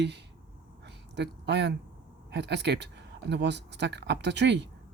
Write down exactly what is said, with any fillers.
that Iron had escaped and was stuck up the tree.